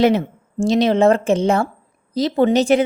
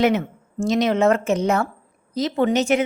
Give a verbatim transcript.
നും ഇങ്ങനെയുള്ളവർക്കെല്ലാം ഈ പുണ്യചരിതം